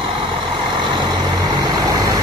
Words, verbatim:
(no speech)